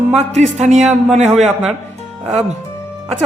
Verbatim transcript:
মাতৃস্থানীয় মানে হবে আপনার। আচ্ছা